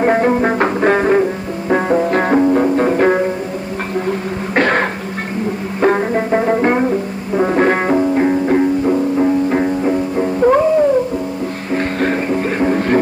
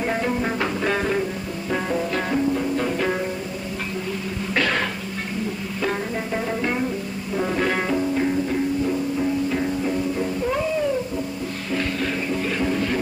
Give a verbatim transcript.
(no speech)